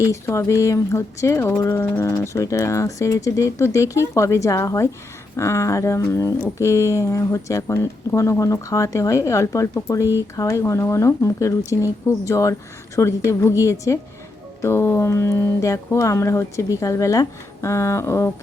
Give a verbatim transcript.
এই সবে হচ্ছে ওর শরীরটা সেরেছে, তো দেখি কবে যাওয়া হয়। আর ওকে হচ্ছে এখন ঘন ঘন খাওয়াতে হয়, অল্প অল্প করেই খাওয়াই, ঘন ঘন মুখে রুচি নেই, খুব জ্বর সর্দিতে ভুগিয়েছে। তো দেখো আমরা হচ্ছে বিকালবেলা ও